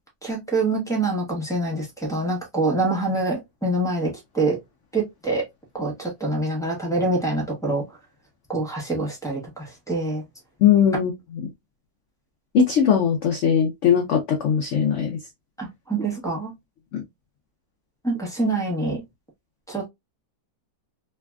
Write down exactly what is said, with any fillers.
客向けなのかもしれないですけど、なんかこう生ハム目の前で切って、ピュッてこうちょっと飲みながら食べるみたいなところをこうはしごしたりとかして、うん。市場は私行ってなかったかもしれないです。あ、本当ですか？うん。なんか市内にちょっ